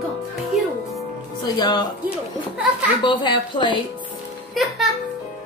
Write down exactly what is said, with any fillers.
Go. So y'all, we both have plates.